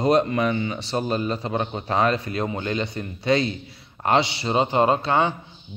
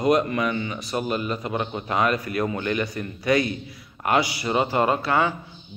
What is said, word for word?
هو من صلى لله تبارك وتعالى في اليوم والليلة ثنتي عشرة ركعة